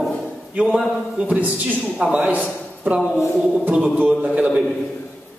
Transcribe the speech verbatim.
e uma, um prestígio a mais para o, o, o produtor daquela bebida.